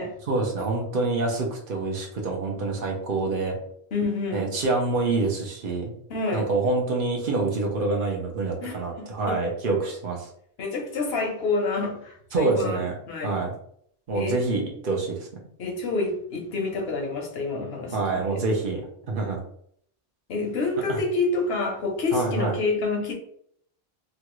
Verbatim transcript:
そうですね、本当に安くて美味しくても本当に最高で、うんうね、ん。治安もいいですし、なんかうん。本当に火の打ちどころがないような国だったかなって、はい、記憶してます。めちゃくちゃ最高な、そう最高な、ですね。はい。はい。もうぜえ、ひ行ってほしいですね。え、超い行ってみたくなりました、今の話聞はい、もういて。ぜひ。はえ、文化的とか、こう、景色のいはい。経過のき